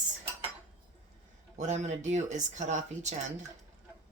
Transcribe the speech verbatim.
What I'm going to do is cut off each end.